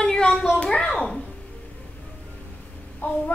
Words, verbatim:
You're on low ground. All right.